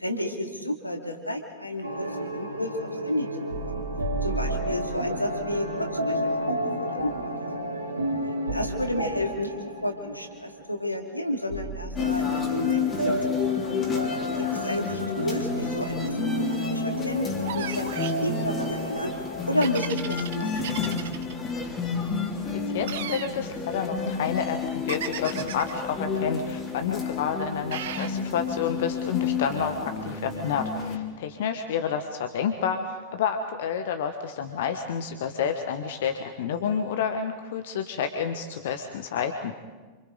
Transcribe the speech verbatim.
fände ich es super, direkt einen kurzen Impuls aus Trinity zu bekommen. Zum Beispiel so ein Satz wie Gott sprechen. Das würde mir helfen, nicht sofort im Stress zu reagieren, sondern erst ähm, ja. Bis jetzt hätte es leider noch keine App, die dich aus Fragt auch erkennt, wann du gerade in einer Stresssituation bist und dich dann auch aktiv erinnert. Technisch wäre das zwar denkbar, aber aktuell da läuft es dann meistens über selbst eingestellte Erinnerungen oder ein kurze Check-ins zu besten Zeiten.